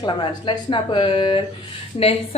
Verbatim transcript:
Klammer, Slash Snapper. Nee,